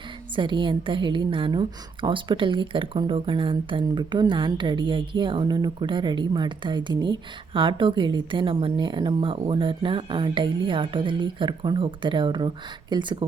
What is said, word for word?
ಸರಿ ಅಂತ ಹೇಳಿ ನಾನು ಹಾಸ್ಪಿಟಲ್ಗೆ ಕರ್ಕೊಂಡು ಹೋಗೋಣ ಅಂತ ಅಂದ್ಬಿಟ್ಟು ನಾನು ರೆಡಿಯಾಗಿ ಅವನನ್ನು ಕೂಡ ರೆಡಿ ಮಾಡ್ತಾ ಇದ್ದೀನಿ. ಆಟೋಗೆ ಹೇಳಿದ್ದೆ. ನಮ್ಮ ಮನೆ ನಮ್ಮ ಓನರ್ನ ಡೈಲಿ ಆಟೋದಲ್ಲಿ ಕರ್ಕೊಂಡು ಹೋಗ್ತಾರೆ ಅವರು ಕೆಲ್ಸಕ್ಕೆ